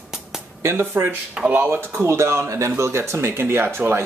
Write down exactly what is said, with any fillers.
in the fridge, allow it to cool down, and then we'll get to making the actual ice